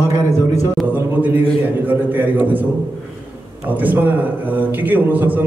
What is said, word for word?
सहकार्य जरुरी छ। दलको दिने गरी हामी गर्ने तयारी गर्दैछौँ। त्यसमा के के हुन सक्छ